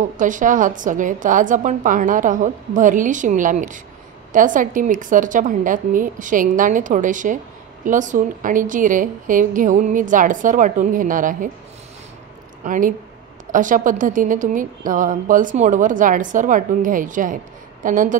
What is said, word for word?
कशा आहात सगळे? तर आज आपण पाहणार आहोत भरली शिमला मिर्च। त्यासाठी मिक्सरच्या भांड्यात मी शेंगदाणे थोडेसे, लसूण आणि जिरे हे घेऊन मी जाडसर वाटून घेणार आहे। आणि अशा पद्धतीने तुम्ही पल्स मोडवर जाडसर वाटून घ्यायचे आहेत। त्यानंतर